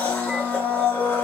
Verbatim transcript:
(no speech)